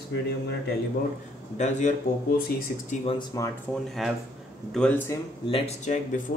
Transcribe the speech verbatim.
video I'm going to tell you about, does your Poco C sixty-one smartphone have dual SIM? Let's check. Before